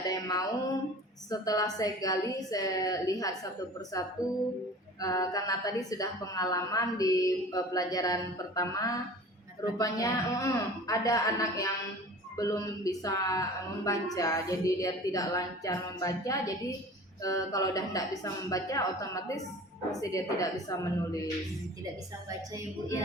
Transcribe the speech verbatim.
Saya mau setelah saya gali, saya lihat satu persatu uh, karena tadi sudah pengalaman di uh, pelajaran pertama, rupanya uh, ada anak yang belum bisa membaca, jadi dia tidak lancar membaca, jadi uh, kalau udah tidak bisa membaca otomatis pasti dia tidak bisa menulis, tidak bisa baca ya Bu ya.